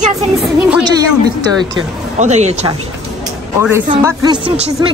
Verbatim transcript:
Ya senin istediğin Koca yıl bitti Öykü. O da geçer. O resim. Bak resim çizmek